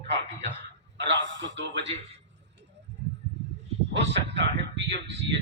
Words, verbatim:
उठा दिया रात को दो बजे। हो सकता है पीएमसीएच